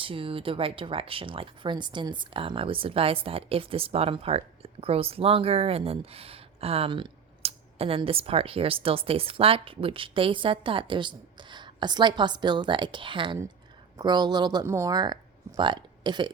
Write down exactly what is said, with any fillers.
to the right direction. Like for instance, um, I was advised that if this bottom part grows longer and then um, and then this part here still stays flat, which they said that there's a slight possibility that it can grow a little bit more, but if it